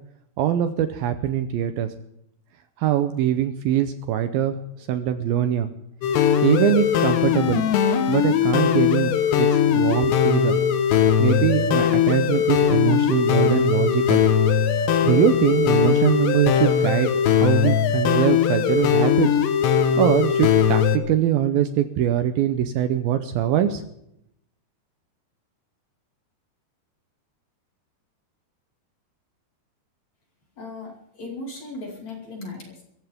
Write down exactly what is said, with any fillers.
all of that happened in theaters. How weaving feels quieter, sometimes lonelier, even if comfortable, but I can't deny its warmth either. Maybe my attachment is emotional more than logical. Do you think emotional memory should guide how we conserve cultural habits? Or should practically always take priority in deciding what survives? Uh, emotion definitely matters,